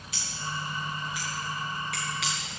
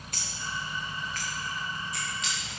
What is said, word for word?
(no speech)